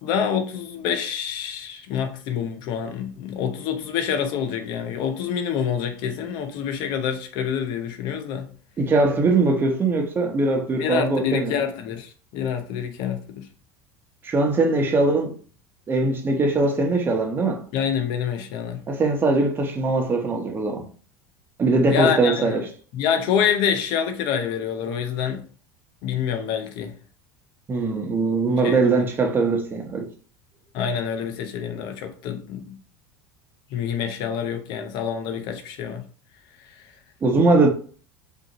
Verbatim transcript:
da otuz beş maksimum şu an. otuz otuz beş arası olacak yani. otuz minimum olacak kesin. otuz beşe kadar çıkabilir diye düşünüyoruz da. iki artı bir mi bakıyorsun yoksa bir artı bir bir falan da artı bir okey iki mi? artı bir bir artı bir iki artı bir. Şu an senin eşyaların, evin içindeki eşyalar senin eşyaların değil mi? Aynen benim eşyalar. Ha, senin sadece bir taşınma masrafın olacak o zaman. Bir de depozito Yani vesaire işte. ya çoğu evde eşyalı kiraya veriyorlar. O yüzden bilmiyorum belki. Hmm, bunları da Şey, elden çıkartabilirsin yani belki. aynen öyle bir seçeneğim de var. Çok da mühim eşyalar yok yani. Salonda birkaç bir şey var. Uzun vadede